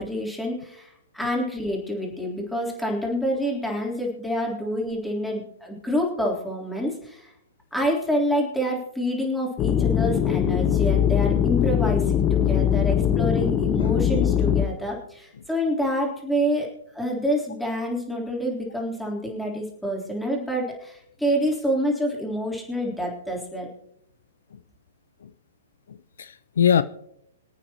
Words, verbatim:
collaboration and creativity, because contemporary dance, if they are doing it in a group performance, I felt like they are feeding off each other's energy and they are improvising together, exploring emotions together. So in that way, uh, this dance not only becomes something that is personal but carries so much of emotional depth as well. Yeah,